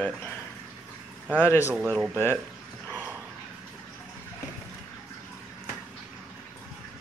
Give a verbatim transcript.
bit. That is a little bit.